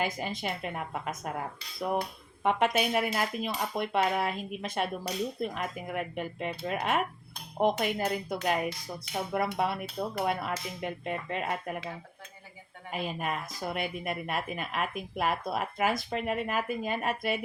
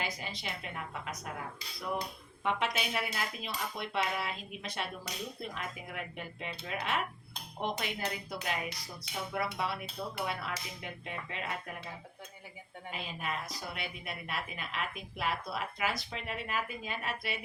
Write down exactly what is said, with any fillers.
guys, and syempre napakasarap. So, papatayin na rin natin yung apoy para hindi masyadong maluto yung ating red bell pepper at okay na rin to guys. So, sobrang bango nito, gawa ng ating bell pepper at talagang ayan na. So, ready na rin natin ang ating plato at transfer na rin natin yan at ready